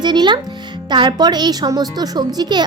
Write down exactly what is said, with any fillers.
ভেজে নিলাম। তারপর এই সমস্ত সবজিকে